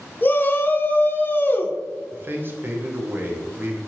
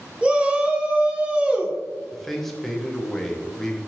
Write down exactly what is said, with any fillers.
Woo! Face faded away, leaving